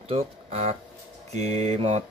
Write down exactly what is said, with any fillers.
untuk aki motor